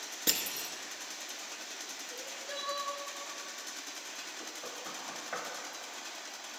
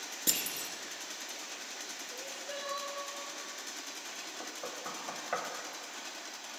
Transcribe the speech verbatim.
(no speech)